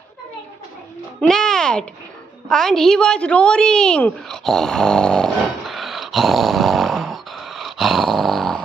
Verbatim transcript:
gnat, and he was roaring.